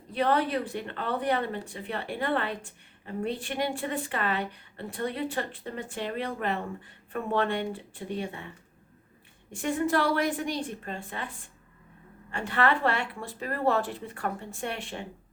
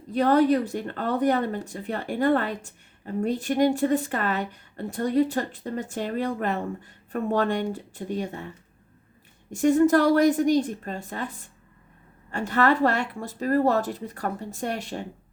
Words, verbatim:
You're using all the elements of your inner light and reaching into the sky until you touch the material realm from one end to the other. This isn't always an easy process, and hard work must be rewarded with compensation.